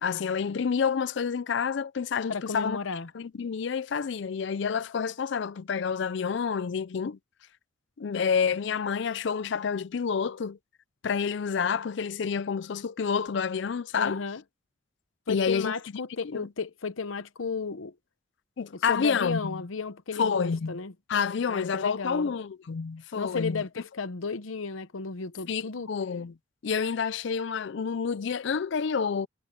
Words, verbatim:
Assim, ela imprimia algumas coisas em casa, pensava, a gente Pra pensava no que comemorar. ela imprimia e fazia. E aí ela ficou responsável por pegar os aviões, enfim. É, minha mãe achou um chapéu de piloto para ele usar, porque ele seria como se fosse o piloto do avião, sabe? Aham. Foi E aí a gente se temático, te- o dividiu. te- foi temático sobre Avião, avião, avião, porque ele foi. gosta, né? Ai, Aviões, a que volta ao legal. mundo. Nossa, ele Foi. deve ter ficado doidinho, né? Quando viu todo, tudo. Ficou. E eu ainda achei uma. No, no dia anterior.